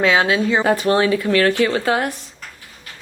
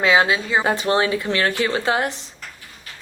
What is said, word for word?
man in here that's willing to communicate with us.